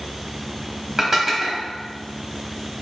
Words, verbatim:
(no speech)